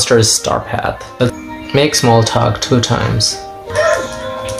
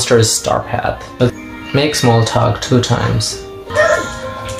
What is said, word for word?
Star path. Make small talk two times.